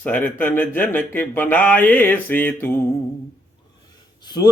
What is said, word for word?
सरतन जन के बनाए सेतु।